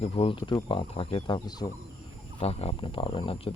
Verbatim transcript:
ভুল ত্রুটিও থাকে তাও কিছু টাকা আপনি পাবেন। আর যদি